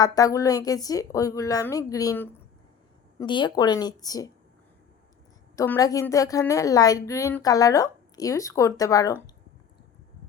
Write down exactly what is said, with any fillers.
পাতাগুলো এঁকেছি ওইগুলো আমি গ্রিন দিয়ে করে নিচ্ছি। তোমরা কিন্তু এখানে লাইট গ্রিন কালারও ইউজ করতে পারো।